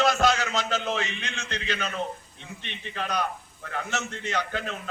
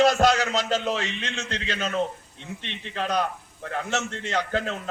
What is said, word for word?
సాగర్ మండలంలో ఇల్లు తిరిగినాను, ఇంటి ఇంటి కాడ మరి అన్నం తిని అక్కడనే ఉన్నా.